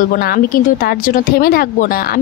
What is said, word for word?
বলবো না, আমি কিন্তু তার জন্য থেমে থাকবো না।